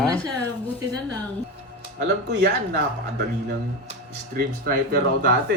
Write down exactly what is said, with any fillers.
Na siya, buti na lang. Alam ko yan, napakadali ng stream sniper ako dati.